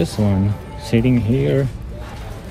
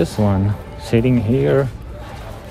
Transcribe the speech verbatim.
This one sitting here